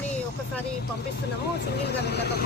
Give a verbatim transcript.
ఒకసారి పంపిస్తున్నాము సింగిల్ గా వెళ్ళక